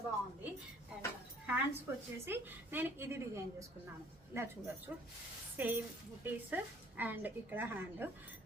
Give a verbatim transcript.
బాగుంది. అండ్ హ్యాండ్స్కి వచ్చేసి నేను ఇది డిజైన్ చేసుకున్నాను. ఇలా చూడొచ్చు, సేమ్ బుటీస్ అండ్ ఇక్కడ హ్యాండ్